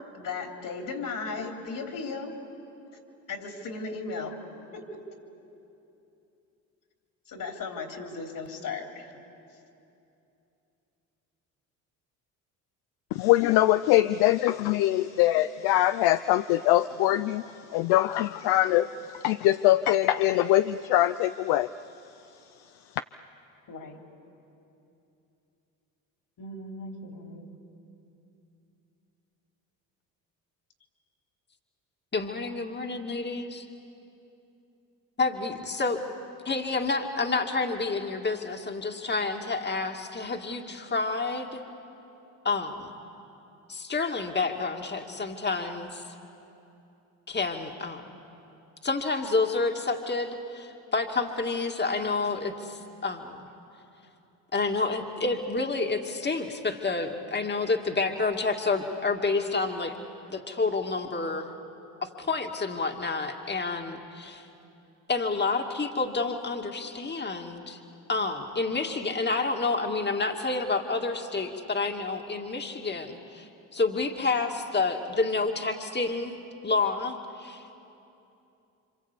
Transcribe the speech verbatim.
that they denied the appeal. I just seen the email. So that's how my Tuesday is going to start. Well, you know what, Katie? That just means that God has something else for you, and don't keep trying to keep yourself pegged in the way He's trying to take away. Right. Good morning, good morning, ladies. Have you, so, Katie, I'm not, I'm not trying to be in your business. I'm just trying to ask, have you tried um, Sterling background checks? Sometimes can, um, sometimes those are accepted by companies. I know it's, um, and I know it, it really, it stinks, but the, I know that the background checks are, are based on like the total number of points and whatnot, and and a lot of people don't understand um, in Michigan, and I don't know, I mean, I'm not saying about other states, but I know in Michigan, so we passed the, the no texting law,